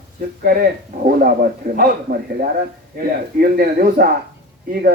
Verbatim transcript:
ಸಿಕ್ಕರೆ ಬಹುಲಾಭ ಹೇಳ್ಯಾರ ಇಂದಿನ ದಿವಸ ಈಗ